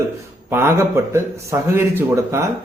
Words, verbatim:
പാകപ്പെട്ട് സഹകരിച്ചു കൊടുത്താൽ